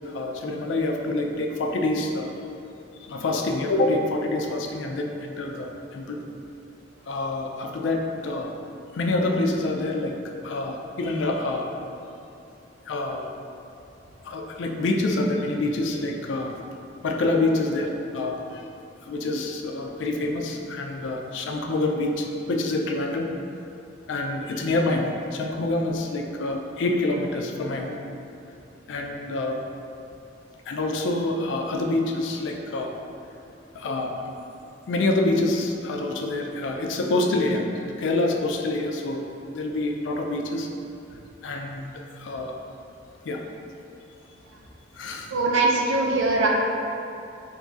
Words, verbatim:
Uh, Sabarimala, you have to like take forty days uh, fasting. You have to take forty days fasting and then enter the temple. Uh, after that, uh, many other places are there, like uh, even uh, uh, uh, like beaches are there. Many beaches, like uh, Varkala beach is there, uh, which is uh, very famous, and uh, Shankmugam beach, which is at Trivandrum, and it's near my home. Shankmugam is like uh, eight kilometers from my home, and uh, and also uh, other beaches like uh, uh, many other beaches are also there. Uh, it's a coastal area. Kerala is a coastal area, so there will be a lot of beaches, and uh, yeah. So nice to hear.